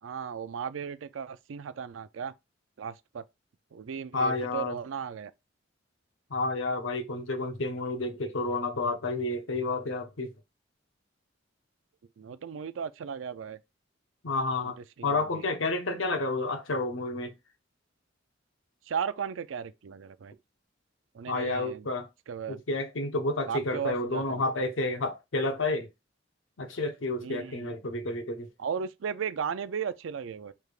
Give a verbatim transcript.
हाँ, वो माँ बेटे का सीन था ना क्या, लास्ट पर, वो भी हाँ मुझे तो यार। रोना आ गया। हाँ यार भाई, कौन से कौन से मूवी देख के तो रोना तो आता ही है, सही बात है आपकी। वो तो मूवी तो अच्छा लगा भाई, हाँ हाँ हाँ। इंटरेस्टिंग और आपको मूवी। क्या कैरेक्टर क्या लगा वो अच्छा वो मूवी में? शाहरुख खान का कैरेक्टर लगा था भाई, हाँ यार उन्हें उसका, इसका उसकी एक्टिंग तो बहुत अच्छी आपके करता है, वो वक्त दोनों हाथ ऐसे हाथ फैलाता है। अच्छी लगती है उसकी एक्टिंग हम्म। मेरे को भी कभी कभी। और उस पे भी गाने भी अच्छे लगे हुए।